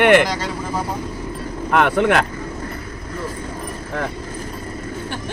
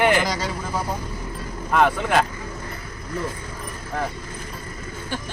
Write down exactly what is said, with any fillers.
ஆ சொல்லுங்க.